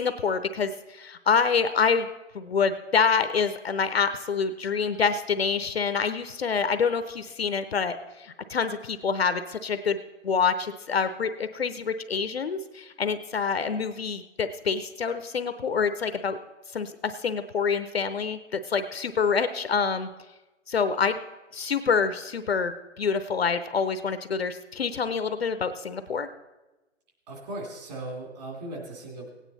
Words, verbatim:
Singapore because I I would that is my absolute dream destination. I used to I don't know if you've seen it, but uh, tons of people have. It's such a good watch. It's uh, Ri- uh, Crazy Rich Asians, and it's uh, a movie that's based out of Singapore. Or it's like about some a Singaporean family that's like super rich. Um, so I super super beautiful. I've always wanted to go there. Can you tell me a little bit about Singapore? Of course. So uh, we went to Singapore